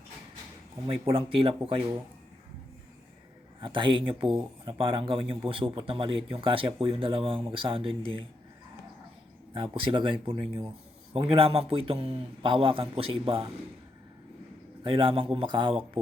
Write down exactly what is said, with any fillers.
Kung may pulang tila po kayo, atahiin nyo po na parang gawin yung po supot na maliit. Yung kasya po yung dalawang magkasando hindi. Tapos ilagay po ninyo. Huwag nyo lamang po itong pahawakan po sa iba. Kayo lamang po makahawak po.